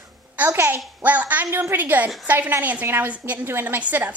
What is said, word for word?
Okay, well, I'm doing pretty good. Sorry for not answering, and I was getting too into my sit-ups.